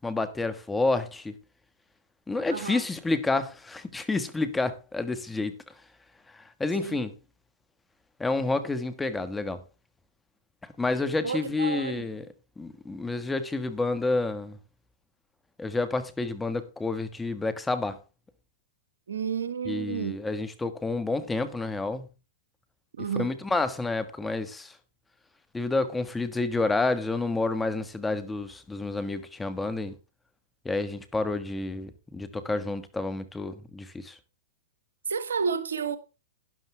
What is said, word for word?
uma bateria forte. Não é difícil explicar. É difícil explicar desse jeito. Mas enfim, é um rockzinho pegado, legal. Mas eu já tive. Mas eu já tive banda. Eu já participei de banda cover de Black Sabbath. E Hum. a gente tocou um bom tempo, na real. E foi Uhum. muito massa na época, mas devido a conflitos aí de horários, eu não moro mais na cidade dos, dos meus amigos que tinha banda. E, e aí a gente parou de, de tocar junto, tava muito difícil. Você falou que o